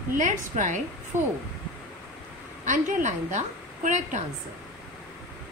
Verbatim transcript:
Let's try four. Underline the correct answer.